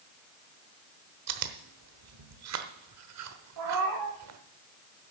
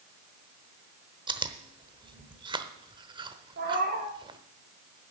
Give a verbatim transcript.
(no speech)